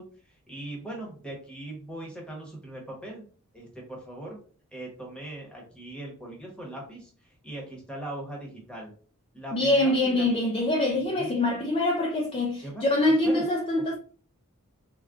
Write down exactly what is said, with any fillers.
Y bueno, de aquí voy sacando su primer papel. Este, por favor, eh, tome aquí el polígrafo, el lápiz, y aquí está la hoja digital. La Bien, primera bien, bien, hojita, bien. Déjeme, déjeme ujú, firmar primero porque es que ¿qué yo no pasó? entiendo Espere. esas tontas.